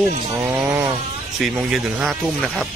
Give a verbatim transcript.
ทุ่มอ๋อสี่โมงเย็นถึงห้าทุ่มนะครับ